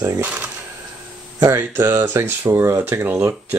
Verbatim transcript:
Thing. All right, uh, thanks for uh, taking a look